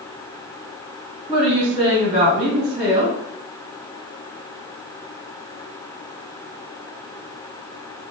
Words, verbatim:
What are you saying about me, Miss Hale?